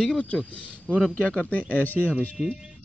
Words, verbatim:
ठीक है बच्चों। और हम क्या करते हैं, ऐसे हम इसकी